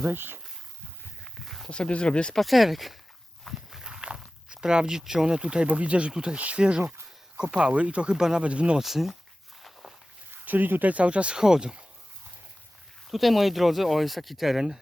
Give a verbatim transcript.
wejść, to sobie zrobię spacerek. Sprawdzić, czy one tutaj, bo widzę, że tutaj świeżo kopały i to chyba nawet w nocy. Czyli tutaj cały czas chodzą. Tutaj, moi drodzy, o, jest taki teren